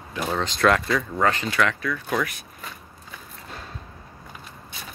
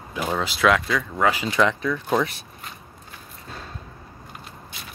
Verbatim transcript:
Belarus tractor, Russian tractor, of course.